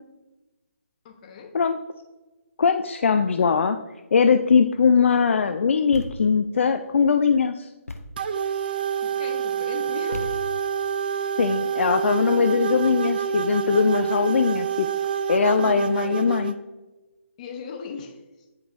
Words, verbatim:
Ok. Pronto. Quando chegámos lá, era tipo uma mini quinta com galinhas. Ok, diferente mesmo. Sim, ela estava no meio das galinhas e dentro de uma jaulinha, tipo, ela, a irmã e a mãe. E as galinhas?